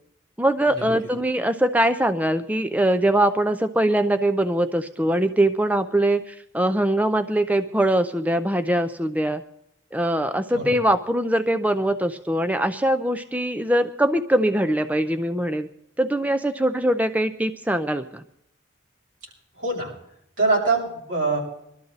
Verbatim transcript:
मग अ, नक्कीच. तुम्ही असं काय सांगाल, की अ, जेव्हा आपण असं पहिल्यांदा काही बनवत असतो आणि ते पण आपले अ, हंगामातले काही फळं असू द्या, भाज्या असू द्या, अ, असं हो ते ना. वापरून जर काही बनवत असतो आणि अशा गोष्टी जर कमीत कमी घडल्या पाहिजे मी म्हणेल, तर तुम्ही अशा छोट्या-छोट्या काही टिप्स सांगाल का? हो ना. तर आता